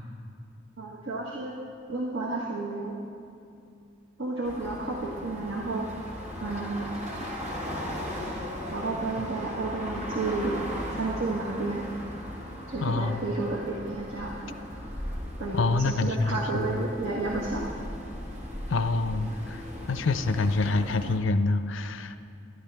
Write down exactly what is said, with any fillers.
呃，主要是温哥华它属于欧洲比较靠北边，然后嗯，然后它在欧洲最相近的边，就是在非洲的北边这样子，所以哦，那感觉其实差距会越来越小。哦，那确实感觉还还挺远的。